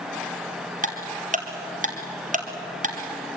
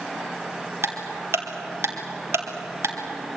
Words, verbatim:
(no speech)